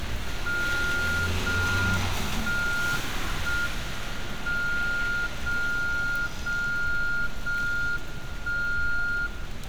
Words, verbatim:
(no speech)